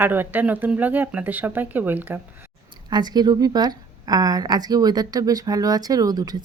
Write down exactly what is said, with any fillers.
আরও একটা নতুন ব্লগে আপনাদের সবাইকে ওয়েলকাম। আজকে রবিবার আর আজকে ওয়েদারটা বেশ ভালো আছে, রোদ উঠেছে।